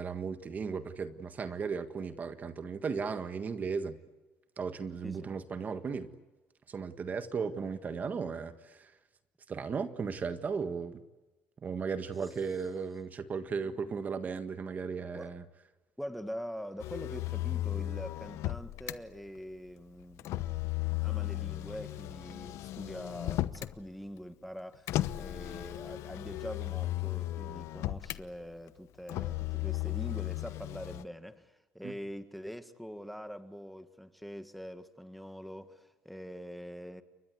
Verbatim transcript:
era multilingue, perché ma sai, magari alcuni par- cantano in italiano e in inglese, stavo ci butto uno Esatto. spagnolo, quindi insomma il tedesco per un italiano è strano come scelta o, o magari c'è qualche, c'è qualche- qualcuno della band che magari Gua- è... Guarda, da, da quello che ho capito, il cantante è, mm, ama le lingue, quindi studia un sacco di lingue, impara, eh, ha, ha viaggiato molto, quindi conosce tutte, tutte queste lingue, le sa parlare bene. E il tedesco, l'arabo, il francese, lo spagnolo, eh,